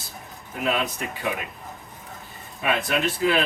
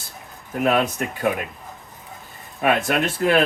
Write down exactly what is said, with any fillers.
the non-stick coating. Alright, so I'm just going to